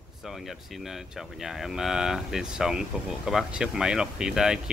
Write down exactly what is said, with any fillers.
Do Nhật xin chào cả nhà, em lên sóng phục vụ các bác chiếc máy lọc khí ra